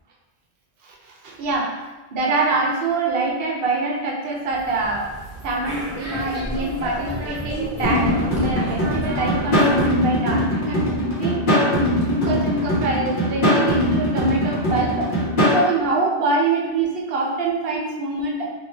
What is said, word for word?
Yeah, there are also light and viral touches at uh, Taman in participating tag the festival icon by dancing and Chunka Chunka Files, tomato pulp, showing how Bollywood music often finds movement